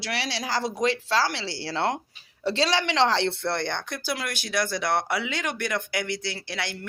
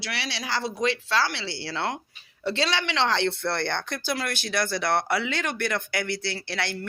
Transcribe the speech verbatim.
children and have a great family, you know. Again, let me know how you feel, yeah. Crypto Marie, she does it all. A little bit of everything, and I